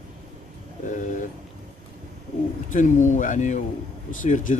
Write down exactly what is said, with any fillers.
وتنمو يعني ويصير جذع